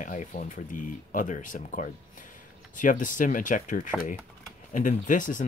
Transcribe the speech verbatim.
my iPhone for the other SIM card. So you have the SIM ejector tray, and then this is